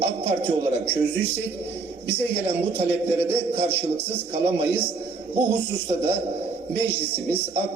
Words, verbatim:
AK Parti olarak çözdüysek bize gelen bu taleplere de karşılıksız kalamayız. Bu hususta da meclisimiz, AK